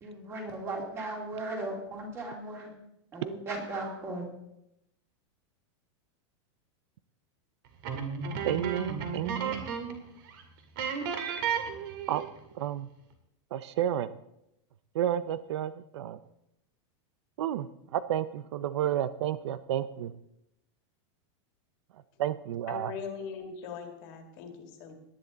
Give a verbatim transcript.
You bring a right down word or one time word, and we thank God for it. Amen. Amen. Uh, um, assurance, assurance, assurance, assurance. Hmm. I thank you for the word. I thank you. I thank you. I thank you. I, I really enjoyed that. Thank you so much.